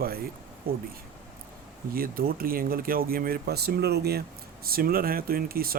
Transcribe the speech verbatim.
By O D. ये दो triangle क्या हो गए मेरे पास, सिमिलर हो गए हैं। सिमिलर हैं तो इनकी